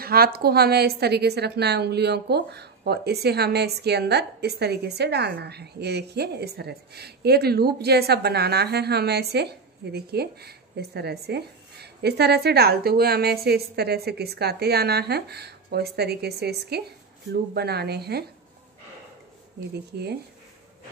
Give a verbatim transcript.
हाथ को हमें इस तरीके से रखना है, उंगलियों को, और इसे हमें इसके अंदर इस तरीके से डालना है। ये देखिए इस तरह से एक लूप जैसा बनाना है हमें इसे। ये देखिए इस तरह से इस तरह से डालते हुए हमें इसे इस तरह से खिसकाते जाना है और इस तरीके से इसके लूप बनाने हैं। ये देखिए